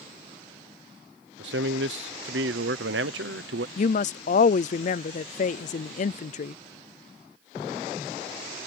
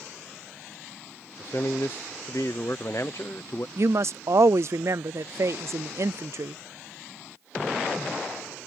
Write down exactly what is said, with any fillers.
Assuming this to be the work of an amateur, to what? You must always remember that Faye is in the infantry.